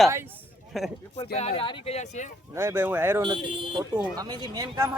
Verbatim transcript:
વિપુલભાઈ હારી ગયા છે નહીં ભાઈ હું હાર્યો નથી ખોટું અમે જે મેન કામ